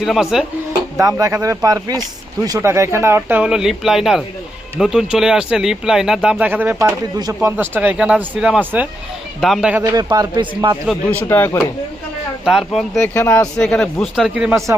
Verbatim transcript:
Serum আছে, দাম রাখা যাবে পার পিস দুইশো টাকা। এখানে আরেকটা হলো লিপ লাইনার, নতুন চলে আসছে লিপ লাইনার, দাম রাখা যাবে পার পিস দুইশো পঞ্চাশ টাকা। এখানে আছে সিরাম আছে, দাম রাখা যাবে পার পিস মাত্র দুইশো টাকা করে। তারপর এখানে আছে এখানে বুস্টার ক্রিম আছে